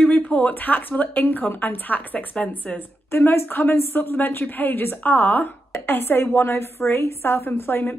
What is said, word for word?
to report taxable income and tax expenses. The most common supplementary pages are the S A one oh three, self-employment